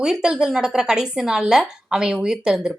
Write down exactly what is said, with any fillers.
உயிர்த்தெழுதல் நடக்கிற கடைசி நாளில் அவன் உயிர்த்தெழுந்திருப்பான்.